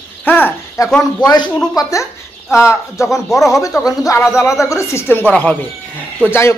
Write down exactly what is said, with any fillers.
হ্যাঁ, এখন বয়স অনুপাতে যখন বড় হবে তখন কিন্তু আলাদা আলাদা করে সিস্টেম করা হবে। তো যাই হোক,